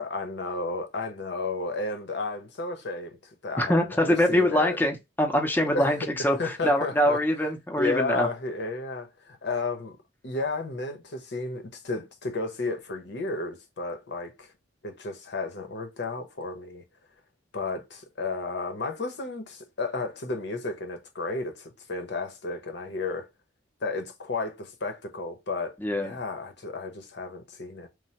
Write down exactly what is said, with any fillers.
I know, I know, and I'm so ashamed that I will Does it never met me see with Lion that. King? I'm, I'm ashamed with Lion King, so now we're now we're even. We're even now. Yeah, yeah. Um, yeah, I meant to see to to go see it for years, but like it just hasn't worked out for me. But um, I've listened uh, uh, to the music and it's great. It's it's fantastic, and I hear that it's quite the spectacle. But Yeah. yeah, I just, I just haven't seen it.